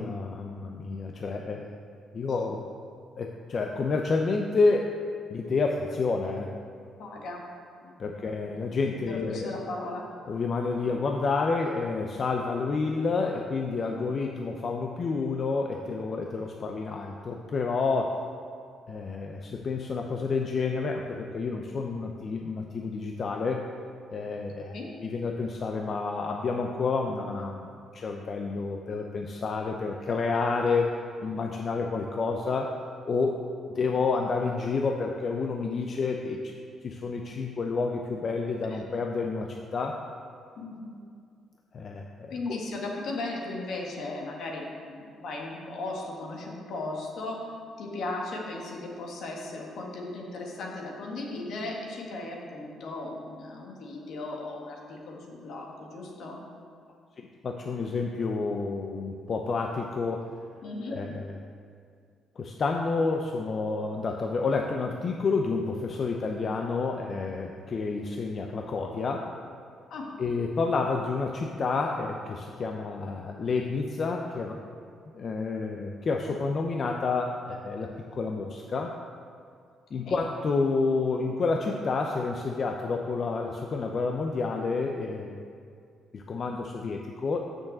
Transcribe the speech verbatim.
Mamma mia, cioè io ehm, cioè commercialmente l'idea funziona, eh, Paga. perché la Vero, questa è la gente parola. lo rimane lì a guardare, ehm, salva il reel e quindi l'algoritmo fa uno più uno e te lo e te lo spara in alto. Però, ehm, se penso a una cosa del genere, anche perché io non sono un nati un nativo digitale, ehm, mi Sì? viene da pensare: ma abbiamo ancora una un cervello per pensare, per creare, immaginare qualcosa, o devo andare in giro perché uno mi dice che ci ci sono i cinque luoghi più belli da non perdere in una città? Mh-mh. Eh, Quindi ecco. se ho capito bene, tu invece magari, mhmm, vai in un posto, conosci un posto, ti piace, pensi che possa essere un contenuto interessante da condividere e ci crei appunto un un video o un articolo sul blog, giusto? Sì, ti faccio un esempio un po' pratico. Mh-mh. Ehm, quest'anno sono andato a ve ho letto un articolo di un professore italiano, ehm, che insegna a Cracovia Ah, e parlava di una città, ehm, che si chiama Legnica, che era ehm, che era soprannominata, ehm, la piccola Mosca, in okay. quanto in quella città si era insediato dopo la la seconda guerra mondiale, ehm, il comando sovietico